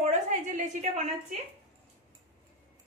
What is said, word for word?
বড় সাইজের লেচিটা বানাচ্ছি।